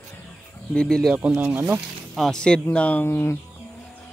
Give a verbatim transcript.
bibili ako ng ano, uh, seed ng